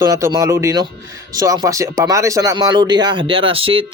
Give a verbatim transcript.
to na to mga lodi no. So ang pamaris na mga lodi ha, Dera City